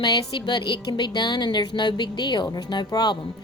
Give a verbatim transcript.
messy, but it can be done and there's no big deal. There's no problem.